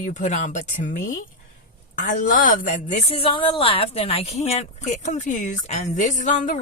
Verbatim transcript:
you put on. But to me, I love that this is on the left and I can't get confused, and this is on the right.